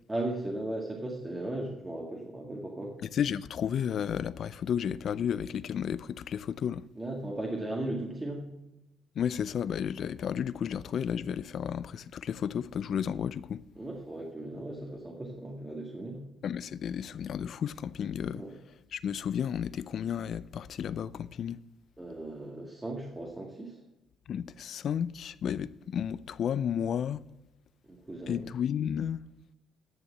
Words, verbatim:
Ah oui, c'est là, ouais, cette fois, c'était. Ouais, je, je me rappelle, je me rappelle pourquoi. Et tu sais, j'ai retrouvé euh, l'appareil photo que j'avais perdu avec lesquels on avait pris toutes les photos là. Là, t'en as parlé que t'as dernier, le tout petit là? Oui, c'est ça, bah, je l'avais perdu, du coup je l'ai retrouvé. Là, je vais aller faire euh, impresser toutes les photos, faudrait que je vous les envoie du coup. Ouais, faudrait que tu me les envoies, ça serait sympa, ça me rappellera des souvenirs. Ah, mais c'est des, des souvenirs de fou ce camping. euh. Ouais. Je me souviens, on était combien à être partis là-bas au camping? Euh, cinq, je crois, cinq six. On était cinq. Bah, il y avait mon- toi, moi, Mon cousin. Edwin.